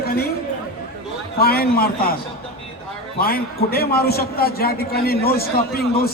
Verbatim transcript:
Fine मारतात. Fine कुठे मारू शकतात? ज्या ठिकाणी नो स्टॉपिंग नो